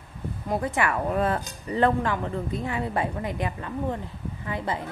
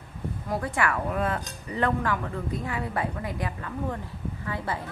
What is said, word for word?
Một cái chảo lông nòng là đường kính hai mươi bảy, con này đẹp lắm luôn này, hai mươi bảy này.